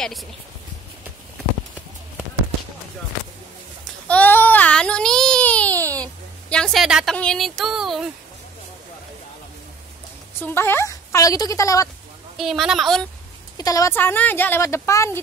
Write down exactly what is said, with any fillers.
Ya di sini. Oh, anu nih. Yang saya datangin itu. Sumpah ya. Kalau gitu kita lewat eh mana Maul? Kita lewat sana aja, lewat depan gitu.